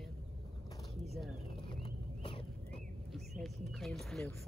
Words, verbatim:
He's uh, he says he claims to know